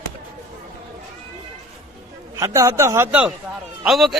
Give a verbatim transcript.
হাত দাও হাত দাও হাত দাও।